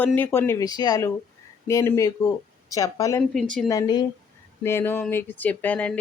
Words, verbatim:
కొన్ని కొన్ని విషయాలు నేను మీకు చెప్పాలనిపించిందండి, నేను మీకు చెప్పానండి.